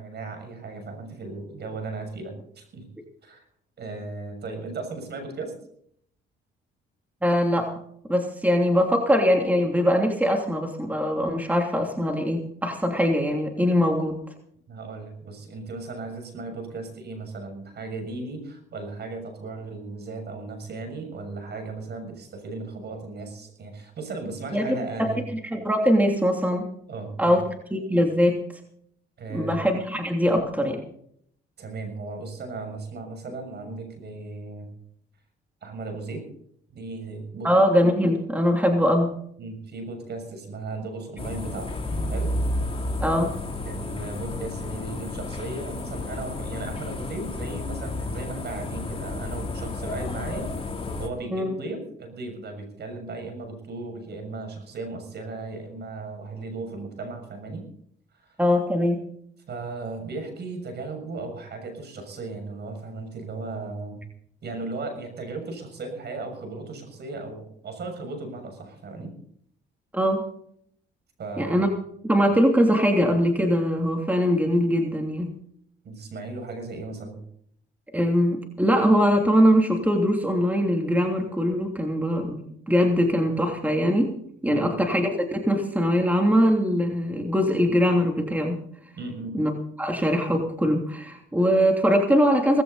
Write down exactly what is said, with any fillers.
نعناع، اي حاجه، فاهم انت في الجو اللي انا قاعد فيه ده. آه طيب انت اصلا بتسمعي بودكاست؟ آه لا، بس يعني بفكر، يعني يعني بيبقى نفسي اسمع، بس ببقى مش عارفة اسمع لإيه احسن حاجة، يعني ايه الموجود. هقول لك، بص انت مثلا عايز تسمعي بودكاست ايه؟ مثلا حاجه ديني، ولا حاجه تطوير الذات او النفس يعني، ولا حاجه مثلا بتستفيدي من خبرات الناس يعني؟ بص انا ما بسمعش حاجه يعني بستفيد يعني. من خبرات الناس مثلا، اه او يعني تحقيق للذات. آه بحب الحاجات دي اكتر يعني. تمام. هو بص انا بسمع مثلا عندك لاحمد ابو زيد، دي بودكاست. اه جميل، انا بحبه اوي. في بودكاست اسمها دروس اونلاين بتاعته، حلو. اه. البودكاست دي بيجيب شخصيه، مثلا انا و- يعني احمد ابو زيد زي مثلا زي ما احنا قاعدين كده، انا وشخص قاعد معايا، هو بيجيب مم. ضيف. الضيف ده بيتكلم بقى، يا اما دكتور، يا اما شخصيه مؤثره، يا اما واحد ليه دور في المجتمع، فاهماني؟ اه تمام. فبيحكي تجاربه او حاجاته الشخصيه، يعني اللي هو فاهم انت، اللي هو يعني اللي هو يعني تجربته الشخصيه في الحياه، او خبرته الشخصيه، او عصاره خبرته بمعنى اصح، فاهماني؟ اه يعني انا سمعت له كذا حاجة قبل كده، هو فعلا جميل جدا يعني. فتسمعي له حاجه زي ايه مثلا؟ أم، لا هو طبعا انا شفت له دروس اونلاين، الجرامر كله كان ب- بجد كان تحفة يعني. يعني اكتر حاجة فادتنا في الثانوية العامة الجزء الجرامر بتاعه، م- م- انه بقى شارحه كله. واتفرجت له على كذا